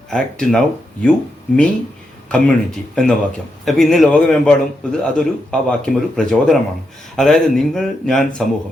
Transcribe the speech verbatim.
Act now you me community എന്ന വാക്യം. അപ്പോൾ ഇന്ന് ലോകമെമ്പാടും ഇത് അതൊരു ആ വാക്യം ഒരു പ്രചോദനമാണ്. അതായത് നിങ്ങൾ, ഞാൻ, സമൂഹം